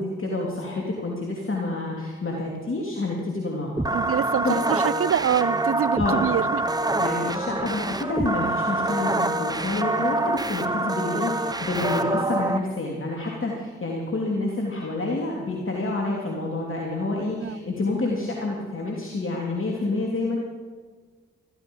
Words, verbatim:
كده وبصحتِك وأنتِ لسه ما ما تعبتيش، هنبتدي بالنقط. أنتِ لسه مصحصحة كده، آه، نبتدي آه، بالكبير. يعني مش ه هابتدي ما فيش مشكلة لو بس نبتدي بالإيه، باللي بيأثّر عليَّ نفسيًا. أنا حتى يعني كل الناس اللي حواليّا بيتريقوا عليَّ في الموضوع ده، اللي هو إيه، أنتِ ممكن الشقة ما تتعملش يعني مِيّة في المِيّة زي ما